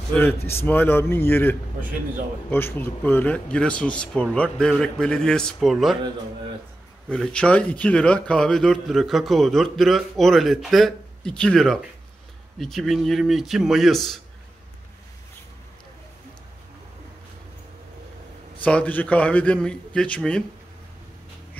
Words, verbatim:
Evet, İsmail abinin yeri. Hoş geldiniz abi. Hoş bulduk. Böyle Giresunsporlar, Devrek Belediyesporlar. Evet abi, evet. Böyle çay iki lira, kahve dört lira, kakao dört lira, Oralet de iki lira. iki bin yirmi iki Mayıs. Sadece kahvede mi geçmeyin.